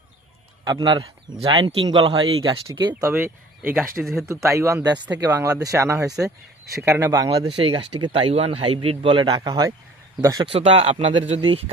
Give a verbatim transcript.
আপনার giant king বলা হয় এই গাছটিকে। তবে এই গাছটি যেহেতু তাইওয়ান দেশ থেকে বাংলাদেশে আনা হয়েছে, সে কারণে বাংলাদেশে এই গাছটিকে তাইওয়ান হাইব্রিড বলে ডাকা হয়। দর্শক শ্রোতা, আপনাদের যদি